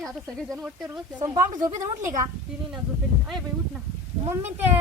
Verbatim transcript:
आता सगळेजण वट्टेवर बसले. पापडी झोपेतून उठली का? तिने ना झोपेली. अरे बाई उठ ना. मम्मी ते